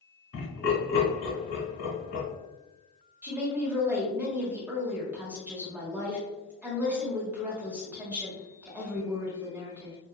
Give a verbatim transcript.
She made me relate many of the earlier passages of my life and listen with breathless attention to every word of the narrative.